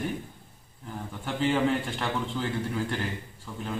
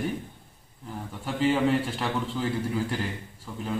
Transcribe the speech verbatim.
तथापि आम चेष्टा करूँ ये दुई दिन भितर सब पे